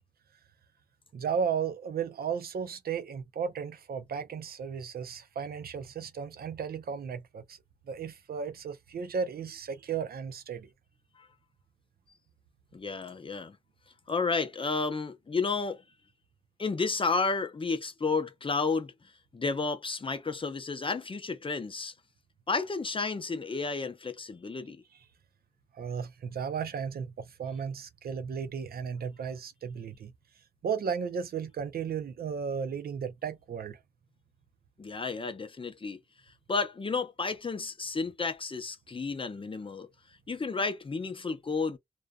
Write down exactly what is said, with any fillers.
Java al- will also stay important for backend services, financial systems, and telecom networks. The, if uh, its future is secure and steady. Yeah, yeah. All right. Um, you know, in this hour, we explored cloud, DevOps, microservices, and future trends. Python shines in A I and flexibility. Uh, Java shines in performance, scalability, and enterprise stability. Both languages will continue uh, leading the tech world. Yeah, yeah, definitely. But you know, Python's syntax is clean and minimal. You can write meaningful code